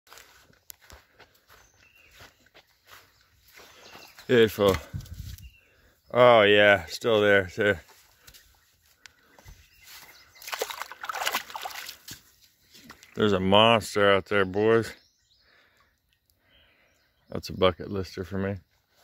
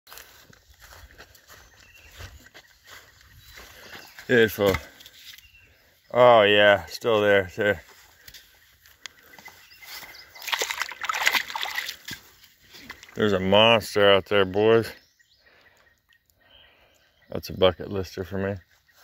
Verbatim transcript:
Beautiful. Oh yeah, still there, there. There's a monster out there, boys. That's a bucket lister for me.